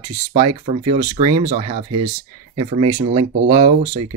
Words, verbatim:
to Spike from Field of Screams. I'll have his information linked below so you can